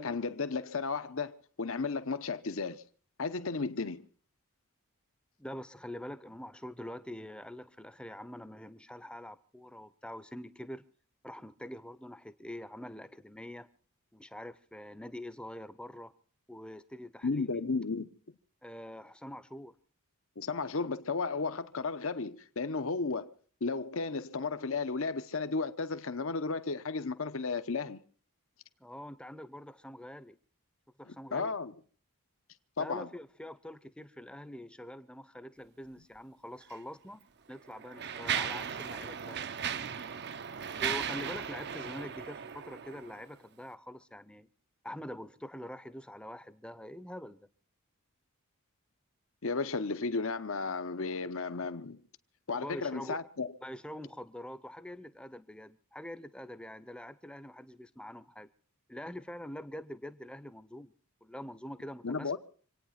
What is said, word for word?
هنجدد لك سنه واحده ونعمل لك ماتش اعتزال، عايز ايه تاني من الدنيا؟ ده بس خلي بالك امام عاشور دلوقتي قال لك في الاخر يا عم انا مش هلحق العب كوره وبتاع وسني كبر، راح متجه برضه ناحيه ايه، عمل الاكاديميه ومش عارف نادي ايه صغير بره واستديو تحليلي. آه حسام عاشور حسام عاشور بس هو هو خد قرار غبي، لانه هو لو كان استمر في الاهلي ولعب السنه دي واعتزل كان زمانه دلوقتي حاجز مكانه في في الاهلي. اه انت عندك برضه حسام غالي، شفت حسام غالي؟ اه طبعا في في ابطال كتير في الاهلي شغال دماغ خلت لك بيزنس يا عم، خلاص خلصنا نطلع بقى نشتغل على عكس اللعيبه. وخلي بالك لعيبه الزمالك دي كانت في فتره كده اللعيبه كانت ضايعه خالص، يعني احمد ابو الفتوح اللي راح يدوس على واحد ده ايه الهبل ده يا باشا؟ اللي في ايده نعمه ما ما وعلى فكره من ساعه بقى يشربوا مخدرات وحاجه قله ادب بجد، حاجه قله ادب يعني. ده لعيبه الاهلي ما حدش بيسمع عنهم حاجه، الاهلي فعلا لا بجد بجد الاهلي منظومه كلها منظومه كده متماسكه.